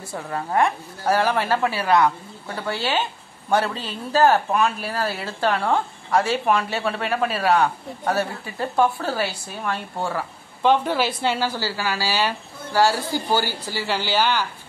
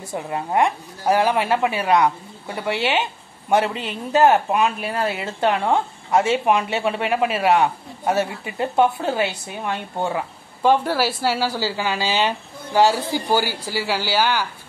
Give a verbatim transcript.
சொல்றாங்க. அதனால அவன் என்ன பண்ணிடுறான், கொண்டு போய் மறுபடியும் எந்த பாண்ட்லேருந்து அதை எடுத்தானோ அதே பாண்ட்லேயே கொண்டு போய் என்ன பண்ணிடுறான், அதை விட்டுட்டு பஃப்டு ரைஸையும் வாங்கி போடுறான். பஃப்டு ரைஸ்னா என்ன சொல்லியிருக்கேன் நான், இந்த அரிசி பொரி சொல்லியிருக்கேன் இல்லையா.